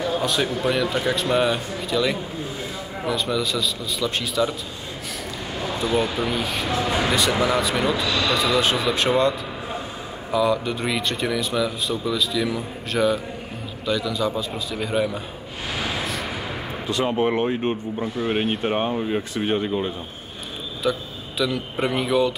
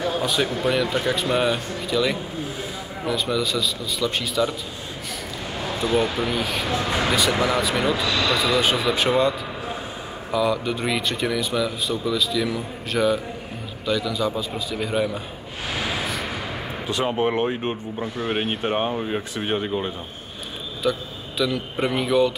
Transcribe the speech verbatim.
Asi úplně tak, jak jsme chtěli. Měli jsme zase slabší start. To bylo prvních deset dvanáct minut, pak se to začalo zlepšovat. A do druhé třetiny jsme vstoupili s tím, že tady ten zápas prostě vyhrajeme. To se vám povedlo jít do dvoubrankového vedení teda, jak jsi viděl ty góly? Tak ten první gól